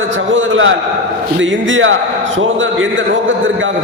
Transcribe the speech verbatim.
சகோதரர்களால் இந்த இந்தியா சுதந்திரம் எந்த நோக்கத்திற்காக